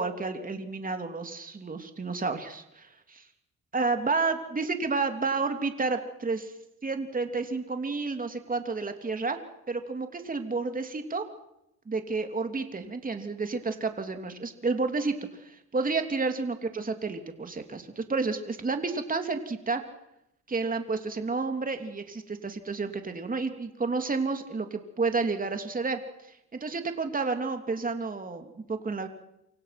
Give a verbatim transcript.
que ha eliminado los, los dinosaurios. Uh, va, dice que va, va a orbitar trescientos treinta y cinco mil, no sé cuánto de la Tierra, pero como que es el bordecito de que orbite, ¿me entiendes? De ciertas capas de nuestro, es el bordecito. Podría tirarse uno que otro satélite, por si acaso. Entonces, por eso, es, es, la han visto tan cerquita que le han puesto ese nombre y existe esta situación que te digo, ¿no? Y, y conocemos lo que pueda llegar a suceder. Entonces, yo te contaba, ¿no? Pensando un poco en la